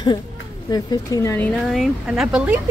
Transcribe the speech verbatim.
They're fifteen ninety-nine, and I believe